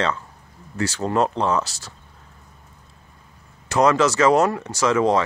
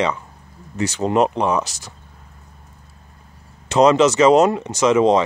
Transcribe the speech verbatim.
Now, this will not last. Time does go on, and so do I.